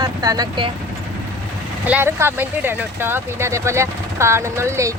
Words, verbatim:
വർത്താനൊക്കെ എല്ലാവരും കമൻറ്റ് ഇടണം കേട്ടോ. പിന്നെ അതേപോലെ കാണുന്ന ലൈക്ക്